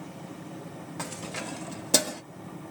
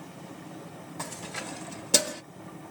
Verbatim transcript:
(no speech)